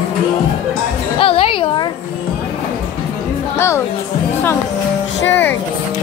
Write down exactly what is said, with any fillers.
Oh, there you are. Oh, some shirts.